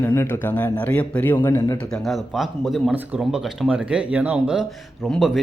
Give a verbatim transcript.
நின்றுட்டுருக்காங்க, நிறைய பெரியவங்க நின்றுட்டுருக்காங்க. அதை பார்க்கும்போதே மனசுக்கு ரொம்ப கஷ்டமாக இருக்குது. ஏன்னா அவங்க ரொம்ப